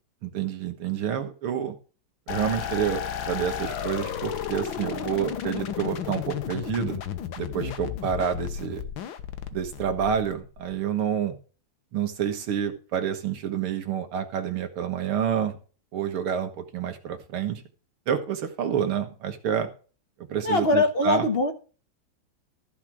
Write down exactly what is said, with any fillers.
Entendi, entendi. É, eu eu realmente queria saber essas coisas, porque, assim, eu vou acredito que eu vou ficar um pouco perdido, depois que eu parar desse desse trabalho, aí eu não não sei se faria sentido mesmo a academia pela manhã, ou jogar ela um pouquinho mais para frente. É o que você falou, né, acho que é eu É, preciso agora o lado testar. bom